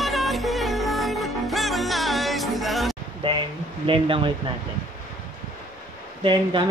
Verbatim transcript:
Then, blend lang ulit natin. Then, gamit